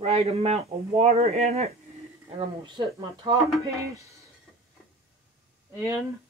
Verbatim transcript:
right amount of water in it. And I'm going to set my top piece in.